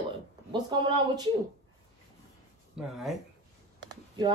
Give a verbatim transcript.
What's going on with you? All right.